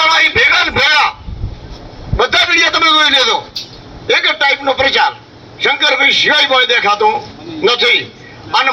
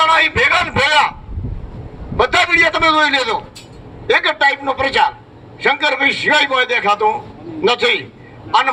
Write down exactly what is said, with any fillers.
ભેગા ને ભેગા બધા વિડીયો તમે જોઈ લેજો. એક જ ટાઈપનો પ્રચાર. શંકરભાઈ સિવાય કોઈ દેખાતો નથી.